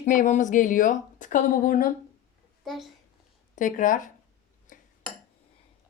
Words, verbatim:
Meyvamız geliyor. Tıkalı mı burnun? Dur. Tekrar.